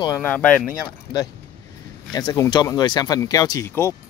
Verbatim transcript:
là bền đấy anh em ạ. Đây em sẽ cùng cho mọi người xem phần keo chỉ cốp